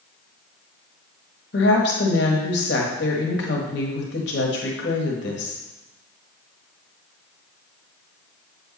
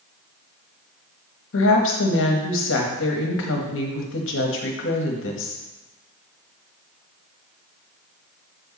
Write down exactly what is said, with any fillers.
Perhaps the man who sat there in company with the judge regretted this.